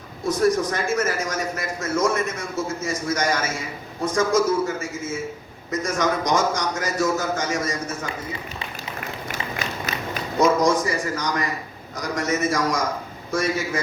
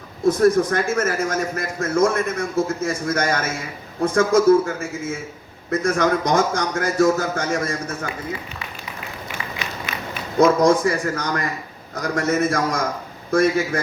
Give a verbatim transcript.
उसमें सोसाइटी में रहने वाले फ्लैट्स में लोन लेने में उनको कितनी असुविधाएं आ रही हैं, उन सबको दूर करने के लिए बिंदर साहब ने बहुत काम करा है। जोरदार तालियां बजाएं बिंदर साहब के लिए। और बहुत से ऐसे नाम हैं, अगर मैं लेने जाऊंगा तो एक एक